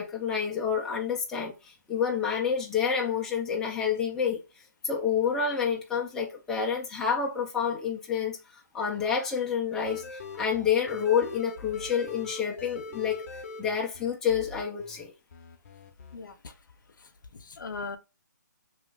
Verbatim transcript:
recognize or understand, even manage their emotions in a healthy way. So overall, when it comes, like, parents have a profound influence on their children's lives, and their role in a crucial in shaping, like, their futures, I would say. Yeah. Uh,